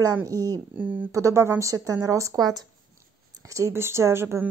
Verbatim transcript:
i podoba Wam się ten rozkład, chcielibyście, żebym